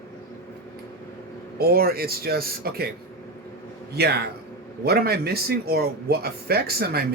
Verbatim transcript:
Or it's just, okay, yeah, what am I missing, or what effects am I